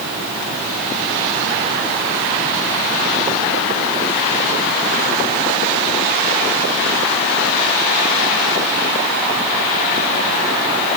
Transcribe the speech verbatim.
(no speech)